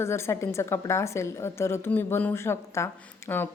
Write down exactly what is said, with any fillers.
जर सॅटिनचा कपडा असेल तर तुम्ही बनवू शकता